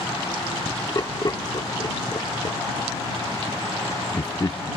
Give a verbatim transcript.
(no speech)